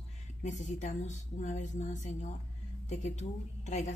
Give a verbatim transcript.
Necesitamos una vez más, Señor, de que tú traigas